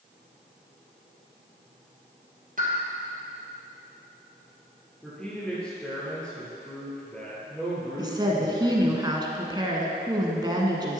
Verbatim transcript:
Repeated experiments have proved that no He root said that can he knew how to prepare the cooling bandages